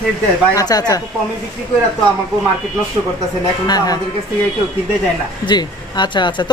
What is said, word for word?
আচ্ছা আচ্ছা কমে বিক্রি করে তো আমাকে মার্কেট নষ্ট করতেছেন এখন তো আমাদের কাছ থেকে কেউ কিনতে যায় না জি আচ্ছা আচ্ছা